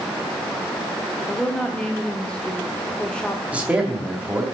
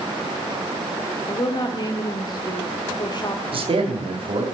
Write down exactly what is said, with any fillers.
We're not naming the school or shop. The standing report.